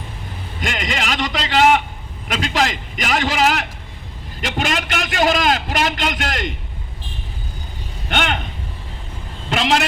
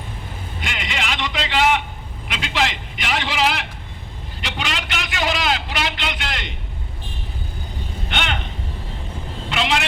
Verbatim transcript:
हे हे आज होतंय का रफीक भाई? ये आज हो रहा है, ये पुरान काल से हो रहा है, पुरान काल से। हाँ, ब्रह्मा ने